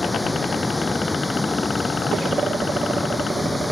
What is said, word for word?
(no speech)